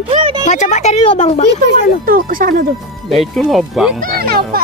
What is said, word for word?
Nah, coba cari lubang, Bang. Itu sana tuh, ke sana tuh. Nah, itu lubang.